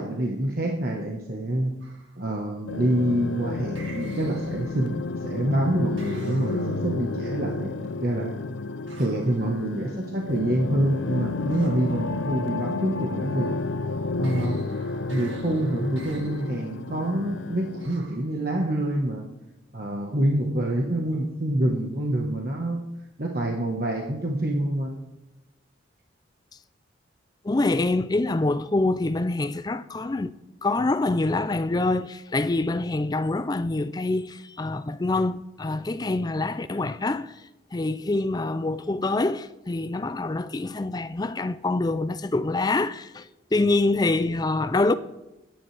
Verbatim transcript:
ở địa điểm khác này là em sẽ uh, đi qua hẹn, chắc là sẽ xin sẽ báo với mọi người để mọi người sắp xếp đi trễ lại. Thực ra là hẹn thì mọi người dễ sắp xếp thời gian hơn, nhưng mà nếu mà đi vào khu thì báo trước thì cũng được. Uh, nhiều khu những khu ngân hàng có cái kiểu kiểu như lá rơi mà uh, nguyên một về nguyên một con đường con đường mà nó nó toàn màu vàng trong phim không anh? Đúng rồi em, ý là mùa thu thì bên Hàn sẽ rất có là có rất là nhiều lá vàng rơi, tại vì bên Hàn trồng rất là nhiều cây uh, bạch ngân, uh, cái cây mà lá rễ quạt á, thì khi mà mùa thu tới thì nó bắt đầu nó chuyển xanh vàng hết, cả một con đường mà nó sẽ rụng lá. Tuy nhiên thì uh, đôi lúc